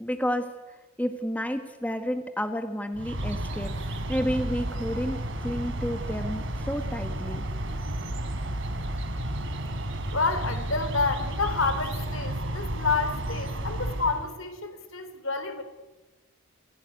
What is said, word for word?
Because if nights weren't our only escape, maybe we couldn't cling to them so tightly. Well, until then, the habit stays, this plan stays, and this conversation stays relevant.